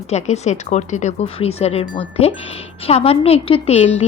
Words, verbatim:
এটাকে সেট করতে দেব ফ্রিজারের মধ্যে। সামান্য একটু তেল দিয়ে